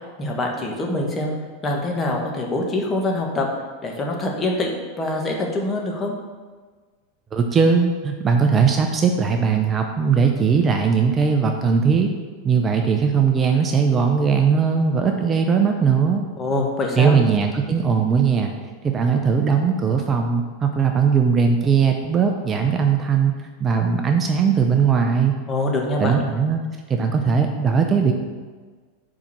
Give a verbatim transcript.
Nhờ bạn chỉ giúp mình xem làm thế nào có thể bố trí không gian học tập để cho nó thật yên tĩnh và dễ tập trung hơn được không? Được chứ, bạn có thể sắp xếp lại bàn học để chỉ lại những cái vật cần thiết. Như vậy thì cái không gian nó sẽ gọn gàng hơn và ít gây rối mắt nữa. Ồ, vậy Nếu mà sao? nhà có tiếng ồn ở nhà thì bạn hãy thử đóng cửa phòng hoặc là bạn dùng rèm che bớt giảm cái âm thanh và ánh sáng từ bên ngoài. Ồ, được nha Thỉnh bạn. thoảng á, thì bạn có thể đổi cái việc